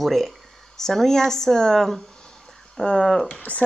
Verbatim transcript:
Să nu iasă, să